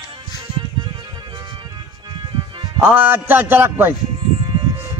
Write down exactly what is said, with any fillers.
আচ্ছা আচ্ছা রাখ ভাই।